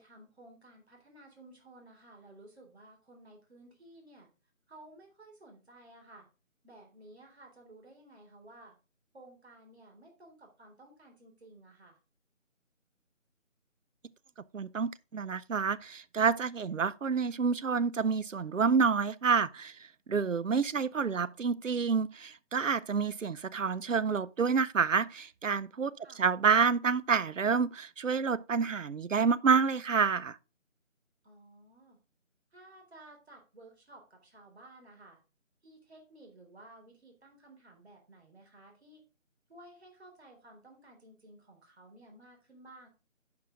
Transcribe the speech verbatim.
ทำโครงการพัฒนาชุมชนนะคะเรารู้สึกว่าคนในพื้นที่เนี่ยเขาไม่ค่อยสนใจอะค่ะแบบนี้อะค่ะจะรู้ได้ยังไงคะว่าโครงการเนี่ยไม่ตรงกับความต้องการจริงๆอะค่ะที่ตรงกับความต้องการนะนะคะก็จะเห็นว่าคนในชุมชนจะมีส่วนร่วมน้อยค่ะหรือไม่ใช้ผลลัพธ์จริงๆก็อาจจะมีเสียงสะท้อนเชิงลบด้วยนะคะการพูดกับชาวค่ะบ้านตั้งแต่เริ่มช่วยลดปัญหานี้ได้มากๆเลยค่ะ อ๋อถ้าจะจัดเวิร์กช็อปกับชาวบ้านนะคะมีเทคนิคหรือว่าวิธีตั้งคำถามแบบไหนไหมคะที่ช่วยให้เข้าใจความต้องการจริงๆของเขาเนี่ยมากขึ้นบ้าง